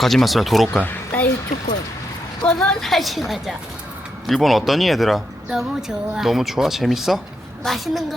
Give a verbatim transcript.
가지 마스라 도로 가. 나 이쪽 거야. 번호 다시 가자. 일본 어떠니 얘들아? 너무 좋아. 너무 좋아? 재밌어? 맛있는 거